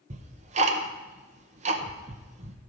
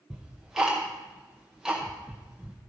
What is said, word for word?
(no speech)